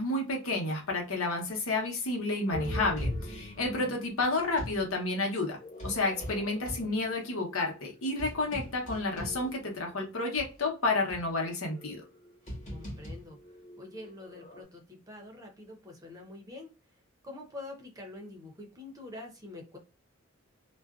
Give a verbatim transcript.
muy pequeñas para que el avance sea visible y manejable. El prototipado rápido también ayuda, o sea, experimenta sin miedo a equivocarte y reconecta con la razón que te trajo al proyecto para renovar el sentido. Comprendo. Oye, lo del prototipado rápido pues suena muy bien. ¿Cómo puedo aplicarlo en dibujo y pintura si me cuesta